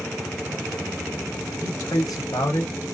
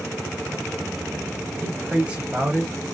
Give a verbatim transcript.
Complaints about it.